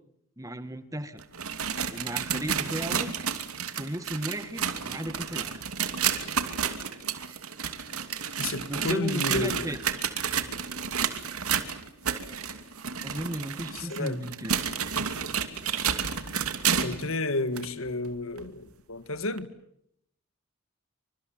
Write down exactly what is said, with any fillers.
مع المنتخب ومع الفريق بتاعه في موسم واحد ما عدا كاس العالم. كسبوا كل كده فات. اظن ما فيش سبب من كده. قلت لي مش معتزل.